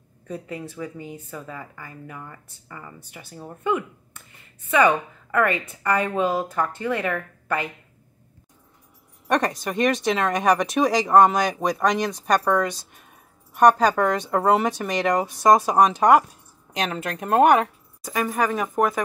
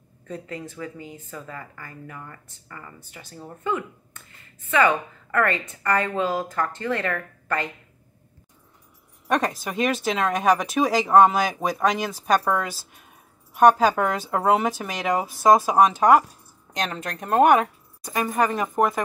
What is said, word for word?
good things with me so that I'm not um, stressing over food. So, all right, I will talk to you later. Bye. Okay, so here's dinner. I have a two egg omelet with onions, peppers, hot peppers, aroma tomato, salsa on top, and I'm drinking my water. I'm having a fourth of